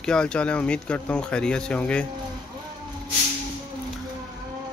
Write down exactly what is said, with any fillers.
क्या हाल चाल है, उम्मीद करता हूँ खैरियत से होंगे।